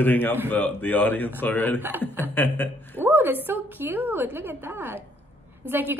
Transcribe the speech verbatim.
Setting up the, the audience already. Ooh, that's so cute. Look at that. It's like you